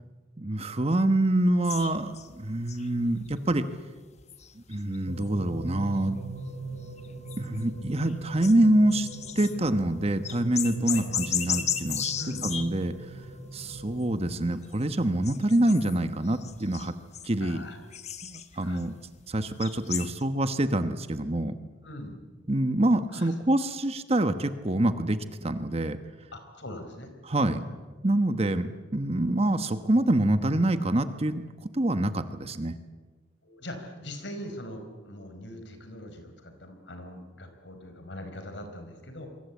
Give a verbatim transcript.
うん、不安は、うーん、やっぱり、うーん、どうだろうな。うん、やはり対面を知ってたので、対面でどんな感じになるっていうのを知ってたので、そうですね、これじゃ物足りないんじゃないかなっていうのははっきり、あの、最初からちょっと予想はしてたんですけども、うん。うん、まあ、そのコース自体は結構うまくできてたので、あ、そうなんですね。はい。なので、うん、まあ、そこまで物足りないかなっていうことはなかったですね。じゃあ、実際にその、もうニューテクノロジーを使った、あの、学校というか学び方だったんですけど